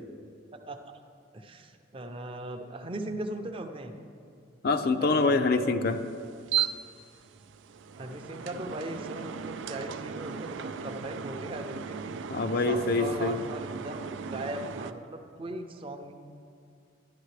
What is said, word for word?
हनी सिंह का सुनते हो कि नहीं? हाँ सुनता हूँ ना भाई हनी सिंह का। हनी सिंह का तो भाई इसमें मतलब क्या ही चीज़ है, उसमें तो करना ही थोड़ी है हनी सिंह। हाँ भाई, सही मतलब सही। आप एकदम गायक, मतलब कोई सॉन्ग